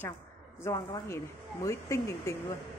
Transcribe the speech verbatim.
Trong gioăng các bác nhìn này, mới tinh tình tình luôn.